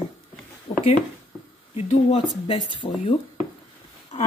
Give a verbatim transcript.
Okay, you do what's best for you.